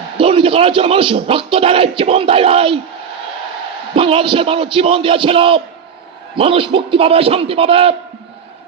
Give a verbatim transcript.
দুর্নীতি করার জন্য মানুষ রক্ত দেয়, জীবন দেয় নাই। বাংলাদেশের মানুষ জীবন দিয়েছিল, মানুষ মুক্তি পাবে, শান্তি পাবে।